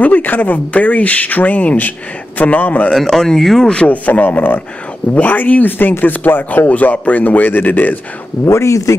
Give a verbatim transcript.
really kind of a very strange phenomenon, an unusual phenomenon. Why do you think this black hole is operating the way that it is? What do you think